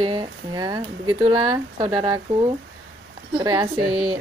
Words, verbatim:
Ya, begitulah saudaraku kreasi